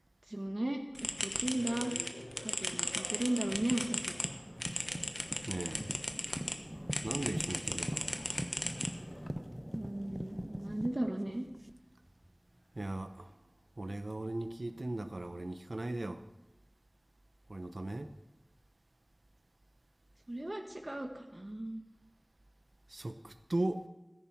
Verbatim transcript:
지문을 이렇게 낀다 이렇게 낀 다음에 네.なんで一緒にするの？なんでだろうね。いや、俺が俺に聞いてんだから俺に聞かないでよ。俺のため？それは違うかな。即答。